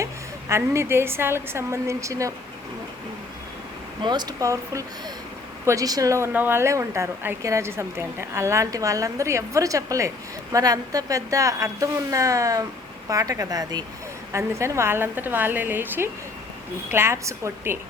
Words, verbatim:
అన్ని దేశాలకు సంబంధించిన మోస్ట్ పవర్ఫుల్ పొజిషన్లో ఉన్న వాళ్ళే ఉంటారు ఐక్యరాజ్య సమితి అంటే. అలాంటి వాళ్ళందరూ ఎవ్వరు చెప్పలే, మరి అంత పెద్ద అర్థం ఉన్న పాట కదా అది. అందుకని వాళ్ళంతటి వాళ్ళే లేచి క్లాప్స్ కొట్టి